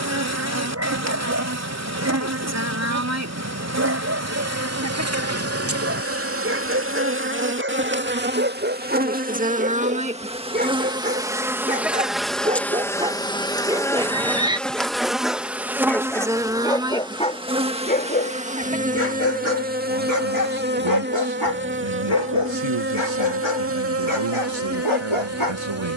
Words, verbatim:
Is that around, mate? Is that around, mate? Is that around, mate? Seal the sack and the roots of the parent pass away.